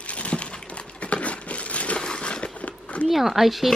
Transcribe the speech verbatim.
Yang eyeshadow